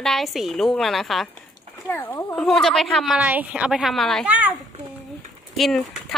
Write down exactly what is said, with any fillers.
ได้สี่ลูกแล้วนะคะคุณครูจะไปทำอะไรเอาไปทำอะไรกิน